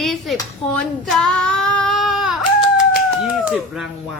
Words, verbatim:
ยี่สิบคนจ้ายี่สิบรางวัล